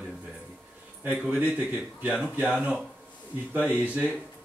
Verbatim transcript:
Ecco, vedete che piano piano il paese